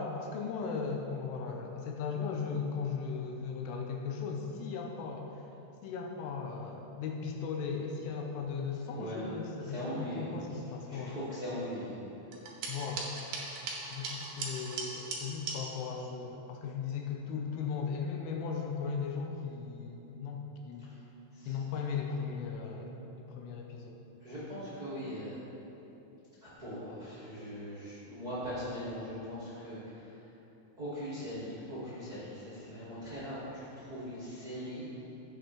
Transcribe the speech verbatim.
Parce que moi, euh, bon, voilà, à cet âge-là, je, quand je veux regarder quelque chose, s'il n'y a pas, s'il y a pas euh, des pistolets et s'il n'y a pas de, de sang, je, c'est- C'est je comprends ennuyeux. pas ce qui se passe. Je Voilà. trouve que c'est ennuyeux. Voilà. Du coup, c'est, c'est juste par rapport à ce, parce que tu disais que tout, tout le monde aimait, mais moi, je connais des gens qui, non, qui, qui n'ont pas aimé les premières, euh, les premiers épisodes. Je pense que oui. euh, Pour, euh, je- je- moi personnellement, je pense que aucune série, aucune série, c'est c'est vraiment très rare que tu trouves une série